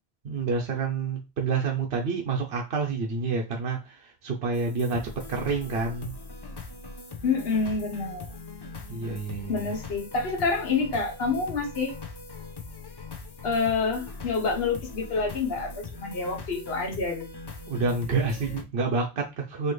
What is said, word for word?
Mmm, berdasarkan penjelasanmu tadi masuk akal sih jadinya ya, karena supaya dia nggak cepet kering kan. Mhm, bener. Iya iya iya Bener iya. sih. Tapi sekarang ini Kak, kamu masih, eee, nyoba ngelukis gitu lagi nggak? Atau cuma ya waktu itu aja gitu? Udah enggak sih, nggak bakat, tekun.